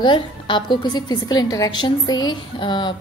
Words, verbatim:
अगर आपको किसी फिजिकल इंटरेक्शन से